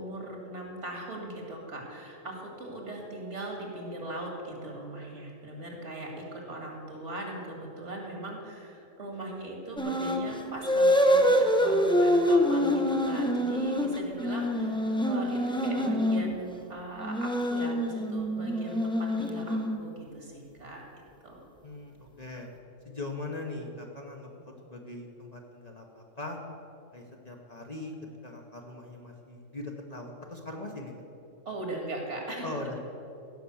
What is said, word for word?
umur enam tahun gitu, Kak, aku tuh udah tinggal di pinggir laut gitu rumahnya, bener-bener kayak ikut orang tua dan kebetulan memang rumahnya itu berdirinya pas banget di dekat pelabuhan kapal gitu, Kak. Jadi bisa dibilang, eee, itu kayak bagian, eee, aku ya, maksudnya tuh bagian tempat tinggal aku gitu sih, Kak, gitu. Mmm, oke. Sejauh mana nih Kakak nganggap laut sebagai tempat tinggal? Apakah kayak setiap hari ketika Kakak rumahnya masih di dekat laut atau sekarang masih nih, Kak? Oh, udah enggak, Kak. Oh, udah.